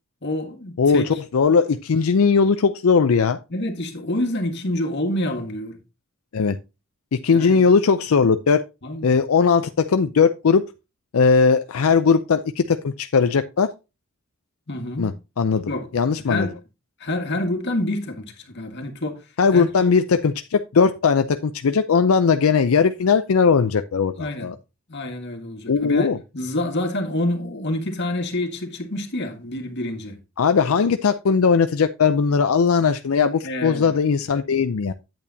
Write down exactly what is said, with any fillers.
O Oo, çok tek zorlu. İkincinin yolu çok zorlu ya. evet işte o yüzden ikinci olmayalım diyorum. Evet. İkincinin Yani yolu çok zorlu. Dört, aynen. e, on altı takım, dört grup. E, her gruptan iki takım çıkaracaklar Hı hı. mı? Anladım. Yok. Yanlış mı Her anladım? her her gruptan bir takım çıkacak abi. Hani to Her yani gruptan bir takım çıkacak. Dört tane takım çıkacak. Ondan da gene yarı final final oynayacaklar oradan aynen. sonra. Aynen öyle olacak. Abi yani Oo. za- zaten on on iki tane şey çık çıkmıştı ya bir birinci. Abi hangi takvimde oynatacaklar bunları Allah'ın aşkına? Ya bu Ee, futbolcular da insan değil mi ya?